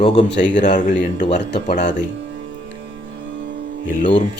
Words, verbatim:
துரோகம் செய்கிறார்கள் என்று வருத்தப்படாதே. எல்லோரும்